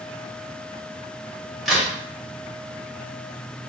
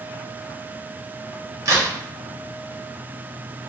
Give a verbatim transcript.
(no speech)